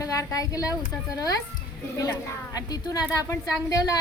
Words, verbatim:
काय केलं, उसाचा रस पिला आणि तिथून आता आपण चांगदेवला